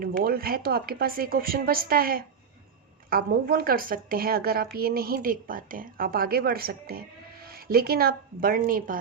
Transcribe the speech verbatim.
Involve है तो आपके पास एक ऑप्शन बचता है, आप मूव ऑन कर सकते हैं। अगर आप ये नहीं देख पाते हैं आप आगे बढ़ सकते हैं, लेकिन आप बढ़ नहीं पा